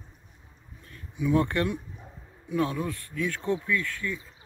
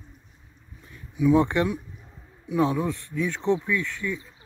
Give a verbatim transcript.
Nu bakın, naruz nici copiii și